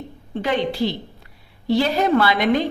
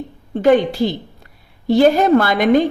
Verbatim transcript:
गई थी। यह मानने